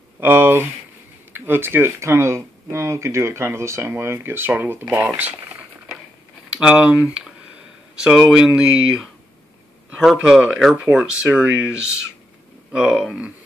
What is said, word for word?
Uh, let's get kind of, well, we can do it kind of the same way. Get started with the box. Um, so in the Herpa Airport Series um,